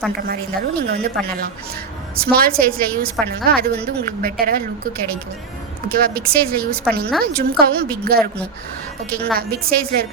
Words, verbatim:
பண்ணுற மாதிரி இருந்தாலும் நீங்கள் வந்து பண்ணலாம். ஸ்மால் சைஸில் யூஸ் பண்ணுங்கள், அது வந்து உங்களுக்கு பெட்டராக லுக்கு கிடைக்கும். ஓகேவா? பிக் சைஸில் யூஸ் பண்ணிங்கன்னா ஜும்காவும் பிக்காக இருக்கணும். ஓகேங்களா? பிக் சைஸில்